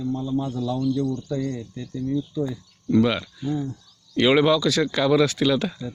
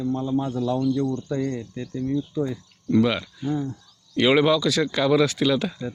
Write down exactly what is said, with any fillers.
मला माझं लावून जे उरतंय ते ते मी विकतोय. बर, एवढे भाव कसे का बरं असतील आता?